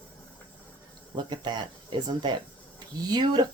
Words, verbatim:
Look at that. Isn't that beautiful?